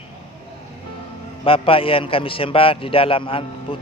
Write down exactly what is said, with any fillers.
Bapak yang kami sembah di dalam